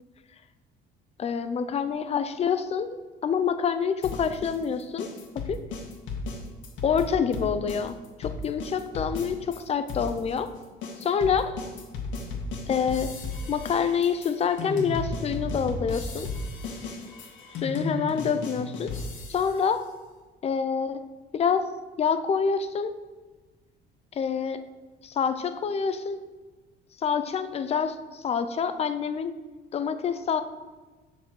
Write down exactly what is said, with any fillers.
Eee, makarnayı haşlıyorsun ama makarnayı çok haşlamıyorsun. Hafif orta gibi oluyor. Çok yumuşak da olmuyor, çok sert de olmuyor. Sonra e, makarnayı süzerken biraz suyunu da alıyorsun. Suyunu hemen dökmüyorsun. Sonra e, biraz yağ koyuyorsun. E, salça koyuyorsun. Salçam özel salça. Annemin domates sal